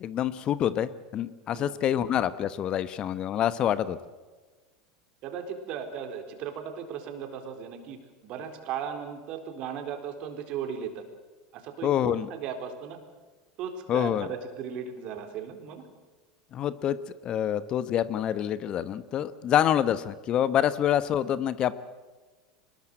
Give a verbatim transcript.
एकदम सूट होतंय आणि असंच काही होणार आपल्यासोबत आयुष्यामध्ये मला असं वाटत होतं. कदाचित त्या त्या चित्रपटाचाही प्रसंग तसाच आहे ना, की बऱ्याच काळानंतर तो गाणं गात असतो आणि त्याचे वडील येतात. असा तो हो, एक हो. छोटासा गॅप असतो ना, तोच हो, क हो. कदाचित रिलेटेड झाला असेल ना तुम्हाला? हो, तोच अ, तोच गॅप मला रिलेटेड झाला. तर जाणवलं तसं, की बाबा बऱ्याच वेळा असं होतं ना, की आप